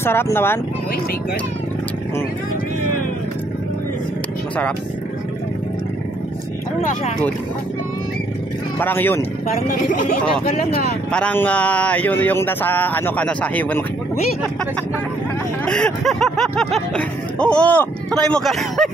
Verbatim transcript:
Sarap naman. Oh my God. Hmm. Masarap. Ano na siya? Good. Parang yun. Parang napipilitan oh. ka lang ah. Parang uh, yun yung nasa ano ka, nasa heaven. Wait. Oo, try mo ka.